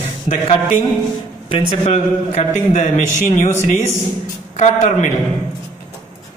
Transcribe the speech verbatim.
The cutting principle, cutting the machine used is cutter mill.